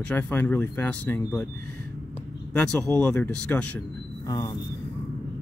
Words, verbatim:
which I find really fascinating, but that's a whole other discussion. Um,